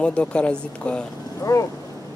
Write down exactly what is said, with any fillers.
imodoka arazitwara